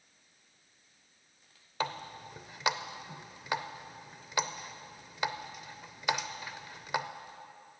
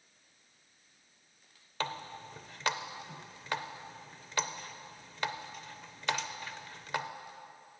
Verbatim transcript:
(no speech)